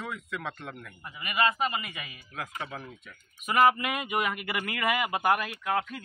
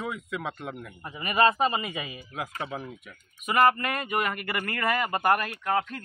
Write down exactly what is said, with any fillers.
तो इससे मतलब नहीं। अच्छा, रास्ता बननी चाहिए, रास्ता बननी चाहिए। सुना आपने, जो यहाँ के ग्रामीण है बता रहे हैं कि काफी